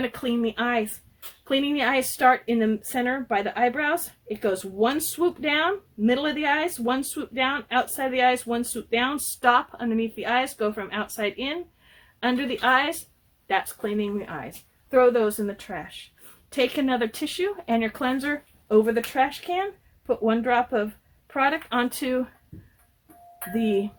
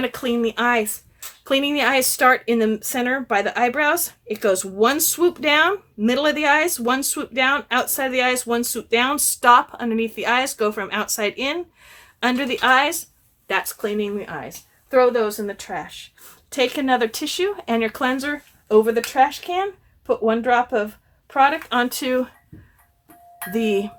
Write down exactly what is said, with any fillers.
to clean the eyes. Cleaning the eyes start in the center by the eyebrows. It goes one swoop down, middle of the eyes, one swoop down, outside of the eyes, one swoop down, stop underneath the eyes, go from outside in, under the eyes. That's cleaning the eyes. Throw those in the trash. Take another tissue and your cleanser over the trash can. Put one drop of product onto the